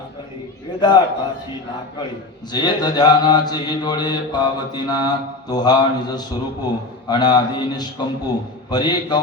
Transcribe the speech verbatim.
जे ध्यानाचे ही डोळे पावतीना तोहा निज स्वरूपू अनादि निष्कंपू परी